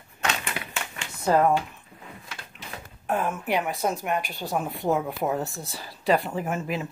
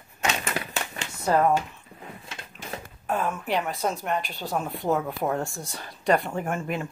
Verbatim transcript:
So, um, yeah, my son's mattress was on the floor before. This is definitely going to be an